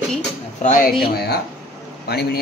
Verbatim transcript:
fry item है यार, पानी भी